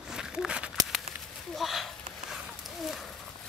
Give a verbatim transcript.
哇！